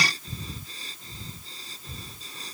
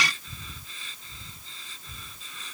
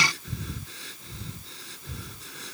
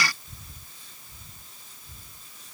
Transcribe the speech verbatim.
(no speech)